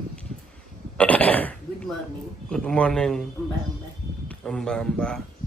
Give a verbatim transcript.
Good morning. Good morning. Amba amba. Amba amba.